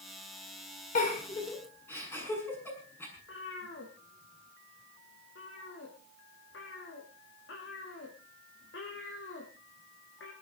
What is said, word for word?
(no speech)